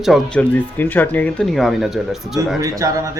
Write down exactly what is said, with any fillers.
চল জলদি স্ক্রিনশট নিয়ে কিন্তু নিউ আমিনা জুয়েলার্সে চলে আসবেন।